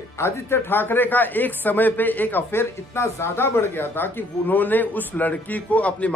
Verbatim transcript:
आदित्य ठाकरे का एक समय पे एक अफेयर इतना ज्यादा बढ़ गया था कि उन्होंने उस लड़की को अपनी